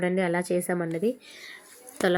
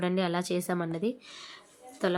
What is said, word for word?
చూడండి అలా చేసామన్నది.